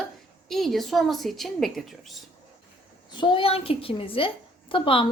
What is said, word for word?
iyice soğuması için bekletiyoruz. Soğuyan kekimizi tabağımıza